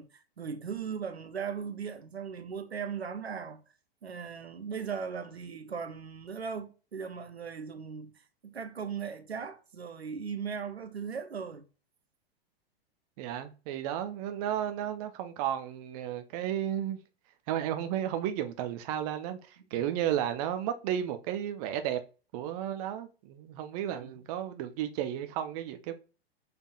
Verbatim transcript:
gửi thư bằng ra bưu điện xong thì mua tem dán vào. À, bây giờ làm gì còn nữa đâu, bây giờ mọi người dùng các công nghệ chat rồi email các thứ hết rồi. Dạ thì đó, nó nó nó không còn cái, em em không biết không biết dùng từ sao lên đó, kiểu như là nó mất đi một cái vẻ đẹp của đó, không biết là có được duy trì hay không cái việc cái